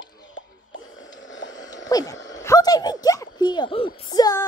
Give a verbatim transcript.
Wait a minute. How'd I even get here?